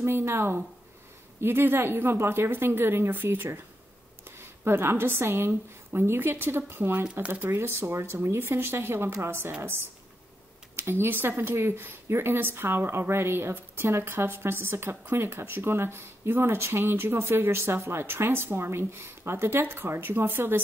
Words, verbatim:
me, no. You do that, you're going to block everything good in your future. But I'm just saying, when you get to the point of the Three of Swords, and when you finish that healing process, and you step into your innate power already of Ten of Cups, Princess of Cups, Queen of Cups, you're gonna you're gonna change. You're gonna feel yourself like transforming, like the Death card. You're gonna feel this